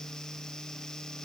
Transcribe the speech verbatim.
(no speech)